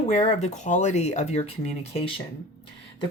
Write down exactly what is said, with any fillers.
Aware of the quality of your communication. The